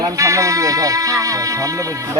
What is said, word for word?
সামনে বসবি ধর সামনে বসবি